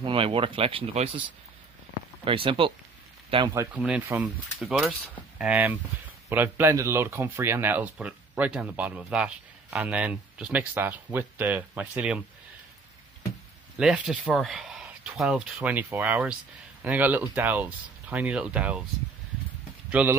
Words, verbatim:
one of my water collection devices. Very simple. Downpipe coming in from the gutters. Um, but I've blended a load of comfrey and nettles, put it right down the bottom of that, and then just mix that with the mycelium. Left it for twelve to twenty-four hours, and then I got little dowels, tiny little dowels. Drilled a